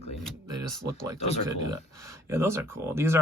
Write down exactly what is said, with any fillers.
They just look like those they could cool. do that. Yeah, those are cool. These are